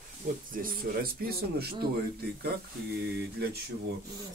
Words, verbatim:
Вот здесь все расписано, что это и как, и для чего.